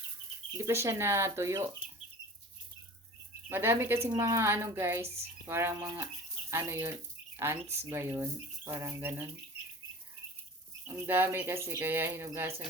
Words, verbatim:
Hindi pa siya natuyo. Madami kasing mga ano guys, parang mga ano yun, ants ba yun? Parang ganun. Ang dami kasi kaya hinugasan